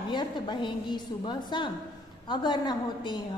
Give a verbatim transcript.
व्यर्थ बहेंगी सुबह शाम, अगर न होते हैं